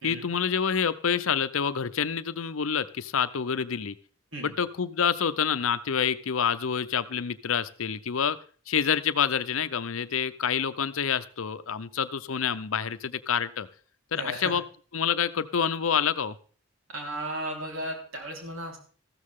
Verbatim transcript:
की हं, तुम्हाला जेव्हा हे अपयश आलं, तेव्हा घरच्यांनी तर तुम्ही बोललात, की साथ वगैरे दिली. हं. बट अ, खूपदा असं होतं ना, नातेवाईक किंवा आजूबाजूचे आपले मित्र असतील किंवा शेजारचे-पाजारचे नाही का, म्हणजे ते काही लोकांचं हे असतो, आमचा तो सोन्या, बाहेरचं ते कार्टं. तर अशा बाबतीत तुम्हाला काही कटू अनुभव आला का हो? आ, बघा त्यावेळेस मला